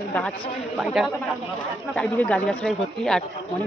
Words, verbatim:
গাছ বাড়িটা চারিদিকে গাছগাছড়ায় ভর্তি আর অনেক